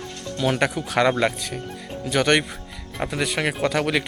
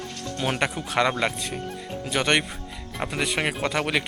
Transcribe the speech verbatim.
মনটা খুব খারাপ লাগছে। যতই আপনাদের সঙ্গে কথা বলি